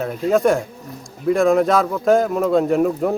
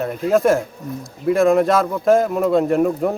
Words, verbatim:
ঠিক আছে বিটার যাওয়ার পথে মনে করেন যে লোকজন